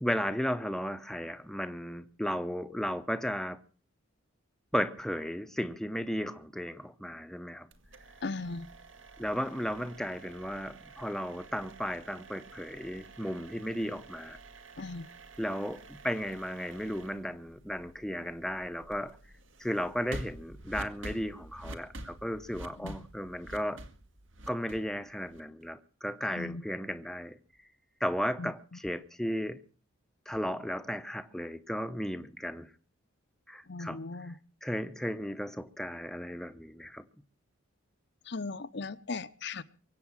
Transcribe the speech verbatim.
เวลาที่เราทะเลาะกับใครอะมันเราเราก็จะเปิดเผยสิ่งที่ไม่ดีของตัวเองออกมาใช่ไหมครับอ่าแล้วว่าแล้วมันกลายเป็นว่าพอเราต่างฝ่ายต่างเปิดเผยมุมที่ไม่ดีออกมาอ่าแล้วไปไงมาไงไม่รู้มันดันดันเคลียร์กันได้แล้วก็คือเราก็ได้เห็นด้านไม่ดีของเขาแล้วเราก็รู้สึกว่าอ๋อเออมันก็ก็ไม่ได้แย่ขนาดนั้นแล้วก็กลายเป็นเพื่อนกันได้แต่ว่ากับเคสที่ทะเลาะแล้วแตกหักเลยก็มีเหมือนกันครับเคยเคยมีประสบการณ์อะไรแบบนี้ไหมครับทะเลาะแล้วแตกหัก